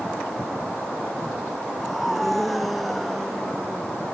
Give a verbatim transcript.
(no speech)